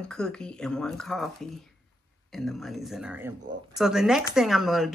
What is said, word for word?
cookie and one coffee, and the money's in our envelope. So the next thing I'm going to